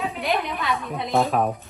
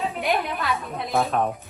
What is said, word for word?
เด้เนื้อปลาสีทะเลปลาขาว